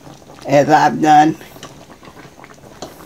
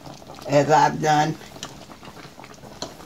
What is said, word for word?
as I've done